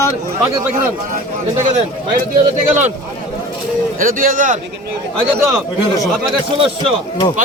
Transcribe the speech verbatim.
পাকে পাখান তিন টাকা দেন বাইরে দুই হাজার টাকা লন এটা দুই হাজার আগে তো আপনাকে ষোলোশো